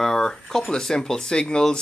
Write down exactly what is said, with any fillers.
are a couple of simple signals.